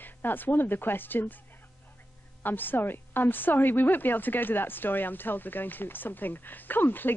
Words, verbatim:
That's one of the questions. I'm sorry. I'm sorry. We won't be able to go to that story. I'm told we're going to something completely